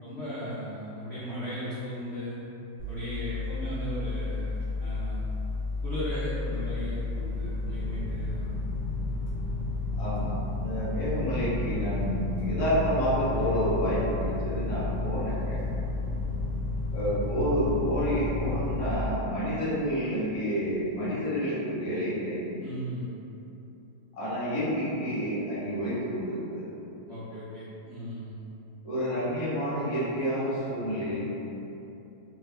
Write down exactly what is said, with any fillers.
ரொம்ப அப்படியே மழையில சூழ்ந்து, அப்படியே எப்பவுமே வந்து ஒரு அ குளிரு அந்த மாரி இருக்குங்க. கிளைமேட்டு. ஆமா. அந்த மேகமலைக்கு நான் எதார்த்தமாக போற ஒரு வாய்ப்பு கிடைச்சது. நான் போனேங்க. அ போ போய் போனோம்னா, மனிதர்கள் அங்கே மனிதர்களுக்கு வேலை இல்லை. ம். ஆனா இயற்கைக்கு அங்கே உழைத்துக் கொண்டிருக்கிறது. Okay, okay. ம். ஒரு ரம்மியமான இயற்கையான சூழ்நிலையில்